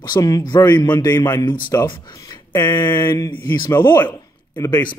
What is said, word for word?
some very mundane, minute stuff, and he smelled oil in the basement.